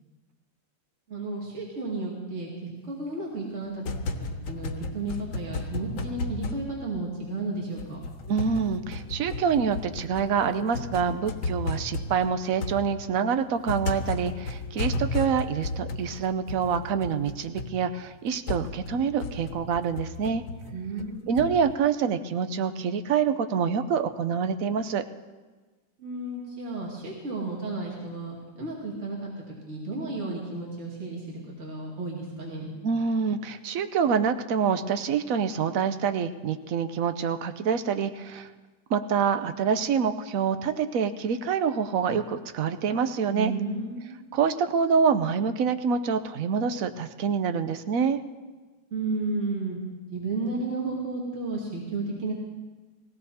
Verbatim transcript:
あの、宗教によって結果がうまくいかなかった時の受け止め方や気持ちの切り替え方も違うのでしょうか？うん、宗教によって違いがありますが、仏教は失敗も成長につながると考えたり、キリスト教やイリストイスラム教は神の導きや意志と受け止める傾向があるんですね。うーん。祈りや感謝で気持ちを切り替えることもよく行われています。うーん、じゃあ、宗教を持たない人は、うまくいかなかった時、どのように気持ちを整理することが多いですかね？うん、宗教がなくても親しい人に相談したり、日記に気持ちを書き出したり、また新しい目標を立てて切り替える方法がよく使われていますようーね。ん。こうした行動は前向きな気持ちを取り戻す助けになるんですね。うーん。自分なりの方法と宗教的な